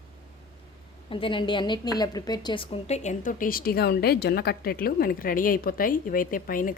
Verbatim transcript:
అంతేనండి, అన్నిటిని ఇలా ప్రిపేర్ చేసుకుంటే ఎంతో టేస్టీగా ఉండే జొన్న కట్లెట్లు మనకి రెడీ అయిపోతాయి. ఇవైతే పైన